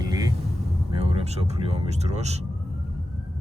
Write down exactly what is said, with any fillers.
მეორე მსოფლიო ომის დროს